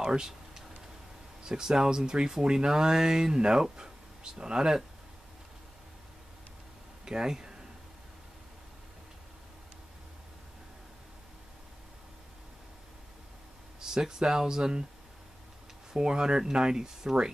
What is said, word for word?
dollars. six thousand three hundred forty-nine dollars. Nope. Still not it. Okay. six thousand four hundred ninety-three